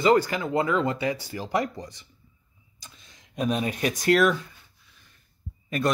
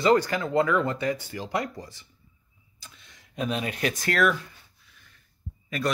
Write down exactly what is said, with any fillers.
was always kind of wondering what that steel pipe was. And then it hits here and goes